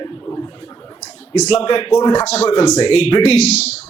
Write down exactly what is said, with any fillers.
ইসলামকে কোন ঠাসা করে ফেলছে এই ব্রিটিশ